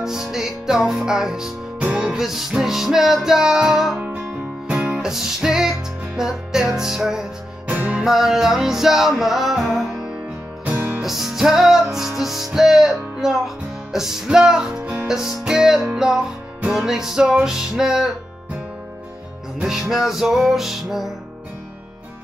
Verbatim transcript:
Es liegt auf Eis, du bist nicht mehr da. Es schlägt mit der Zeit immer langsamer. Es tanzt, es lebt noch, es lacht, es geht noch, nur nicht so schnell, nur nicht mehr so schnell.